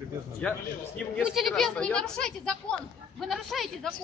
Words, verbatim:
Я с ним несколько раз стоял. Не нарушайте закон. Вы нарушаете закон.